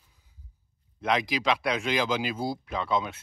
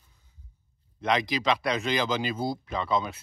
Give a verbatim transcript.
Likez, partagez, abonnez-vous, puis encore merci.